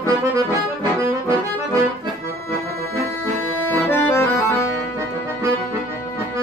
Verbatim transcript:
(no speech)